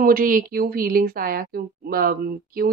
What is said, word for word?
मुझे ये क्यों फीलिंग्स आया, क्यों क्यों